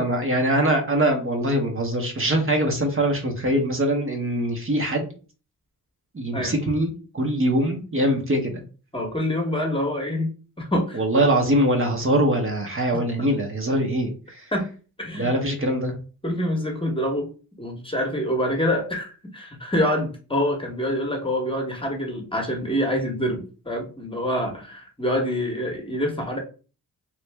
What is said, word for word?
أنا يعني أنا أنا والله ما باهزرش مش عشان حاجة، بس أنا فعلًا مش متخيّل مثلًا إن في حد أيوه. يمسكني كل يوم يعمل فيّا كده. آه، كل يوم بقى اللي هو إيه والله العظيم ولا هزار ولا حاجة ولا نيلة، هزار إيه! لا، لا ما فيش الكلام ده. كل يوم يمسكه يضربه ومش عارف إيه، وبعد كده يقعد هو كان بيقعد يقول لك هو بيقعد يحرجل عشان إيه، عايز يتضرب فاهم، اللي هو بيقعد ي يلِف حوالين